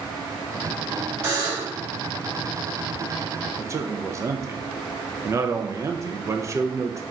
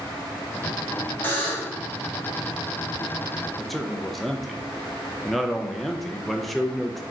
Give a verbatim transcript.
It certainly was empty. Not only empty, but it showed no